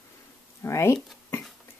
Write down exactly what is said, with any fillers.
All right.